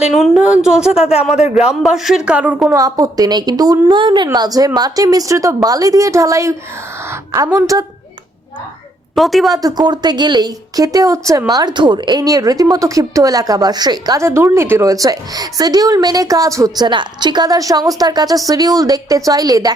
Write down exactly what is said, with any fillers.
উন্নয়ন চলছে, তাতে আমাদের গ্রামবাসীর কারোর কোনো আপত্তি নেই, কিন্তু উন্নয়নের মাঝে মাটি মিশ্রিত বালি দিয়ে ঢালাই এমনটা প্রতিবাদ করতে গেলেই খেতে হচ্ছে মারধর। এই নিয়ে রীতিমতো ক্ষিপ্ত এলাকাবাসী। কাজে দুর্নীতি রয়েছে, শিডিউল মেনে কাজ হচ্ছে না। ঠিকাদার সংস্থার কাছে শিডিউল দেখতে চাইলে